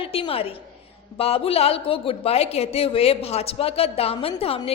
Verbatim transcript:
पलटी मारी। बाबूलाल को गुड बाय कहते हुए भाजपा का दामन थामने